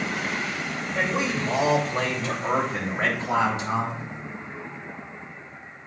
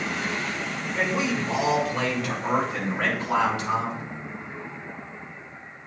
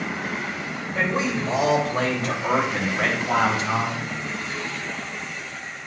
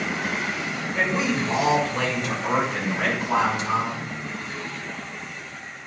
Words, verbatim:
Can we haul plane to Earth in red clouds, huh?